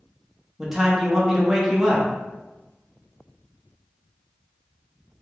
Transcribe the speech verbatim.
What time do you want me to wake you up?